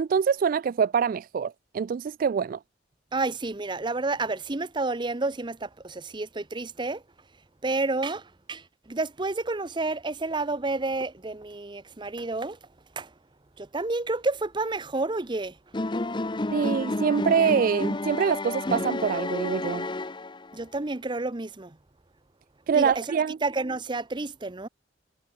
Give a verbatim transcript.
Entonces suena que fue para mejor. Entonces, qué bueno. Ay, sí, mira, la verdad, a ver, sí me está doliendo, sí me está, o sea, sí estoy triste, pero después de conocer ese lado B de, de mi exmarido, yo también creo que fue para mejor, oye. Sí, siempre, siempre las cosas pasan por algo, digo yo. Yo también creo lo mismo. Digo, eso no quita que no sea triste, ¿no?